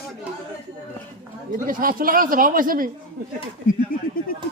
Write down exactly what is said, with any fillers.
এদিকে সাতশো টাকা আছে ভাব পাইছি আমি